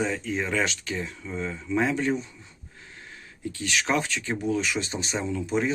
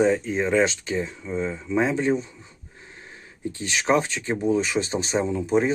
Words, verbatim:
Це і рештки меблів, якісь шкафчики були, щось там все воно порізано.